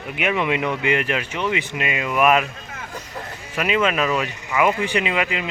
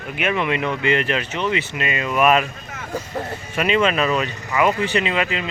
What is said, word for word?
અગિયારમો મહિનો બે હજાર ચોવીસને વાર શનિવારના રોજ આવક વિશેની વાત